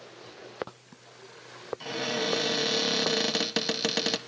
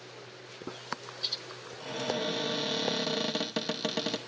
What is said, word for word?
(no speech)